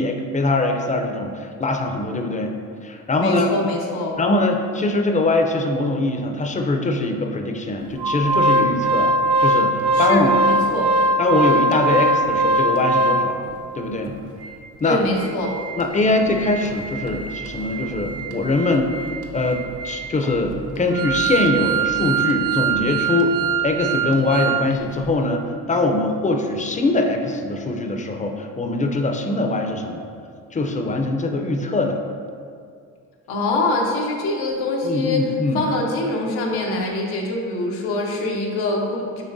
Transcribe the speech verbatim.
贝塔二 X 二那种拉长很多，对不对？然后呢，没错没错。然后呢，其实这个 Y 其实某种意义上它是不是就是一个 prediction， 就其实就是一个预测，就是当我没错，当我有一大堆 X 的时候，这个 Y 是多少，对不对？那对没错。那 A I 最开始就是是什么呢？就是我人们呃就是根据现有的数据总结出 X 跟 Y 的关系之后呢，当我们获取新的 X 的数据的时候，我们就知道新的 Y 是什么，就是完成这个预测的。哦，其实这个东西放到金融上面来理解，就比如说是一个